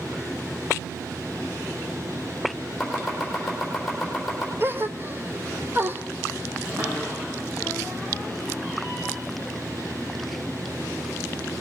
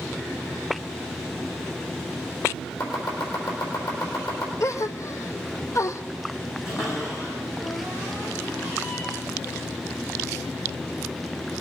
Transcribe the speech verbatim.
(no speech)